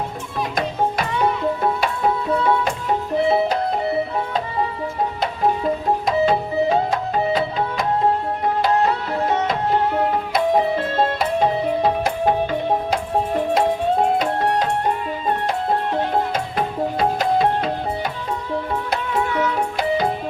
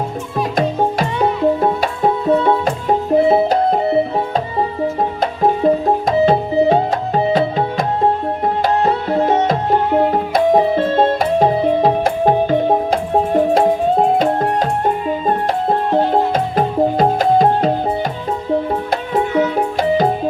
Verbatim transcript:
(no speech)